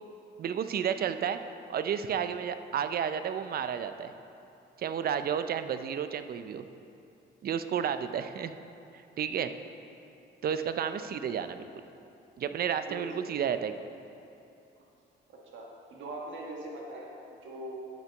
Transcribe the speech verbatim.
बिल्कुल सीधा चलता है, और जिसके आगे में आगे आ जाता है वो मारा जाता है, चाहे वो राजा हो, चाहे वजीर हो, चाहे कोई भी हो, जो उसको उड़ा देता है ठीक है। तो इसका काम है सीधे जाना, बिल्कुल जो अपने रास्ते में बिल्कुल सीधा रहता है। अच्छा, जो आपने जैसे बताया जो